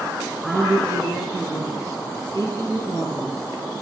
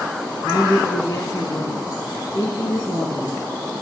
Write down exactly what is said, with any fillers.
Maybe it is natural. It is normal.